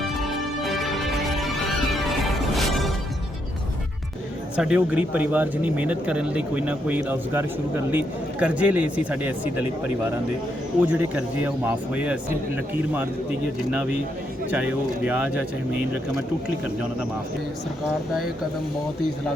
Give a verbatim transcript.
ਸਾਡੇ ਉਹ ਗਰੀਬ ਪਰਿਵਾਰ ਜਿੰਨੀ ਮਿਹਨਤ ਕਰਨ ਲਈ ਕੋਈ ਨਾ ਕੋਈ ਰੋਜ਼ਗਾਰ ਸ਼ੁਰੂ ਕਰਨ ਲਈ ਕਰਜ਼ੇ ਲਏ ਸੀ ਸਾਡੇ ਐਸਸੀ ਦਲਿਤ ਪਰਿਵਾਰਾਂ ਦੇ, ਉਹ ਜਿਹੜੇ ਕਰਜ਼ੇ ਆ ਉਹ ਮਾਫ ਹੋਏ ਆ। ਅਸੀਂ ਲਕੀਰ ਮਾਰ ਦਿੱਤੀ ਗਈ, ਜਿੰਨਾ ਵੀ ਚਾਹੇ ਉਹ ਵਿਆਜ ਆ ਚਾਹੇ ਮੇਨ ਰਕਮ ਹੈ ਟੋਟਲੀ ਕਰਜ਼ਾ ਉਹਨਾਂ ਦਾ ਮਾਫ ਹੈ। ਸਰਕਾਰ ਦਾ ਇਹ ਕਦਮ ਬਹੁਤ ਹੀ